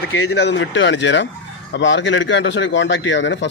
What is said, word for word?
കേജിൻ്റെ അതൊന്ന് വിട്ട് കാണിച്ചു തരാം. അപ്പോൾ ആർക്കെങ്കിലും എടുക്കാൻ ഇൻട്രസ്റ്റ് ഉണ്ടെങ്കിൽ കോൺടാക്ട് ചെയ്യാവുന്നതാണ്.